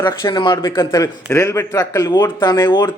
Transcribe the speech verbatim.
ರಕ್ಷಣೆ ಮಾಡಬೇಕಂತ ರೈಲ್ವೆ ಟ್ರ್ಯಾಕಲ್ಲಿ ಓಡ್ತಾನೆ ಓಡ್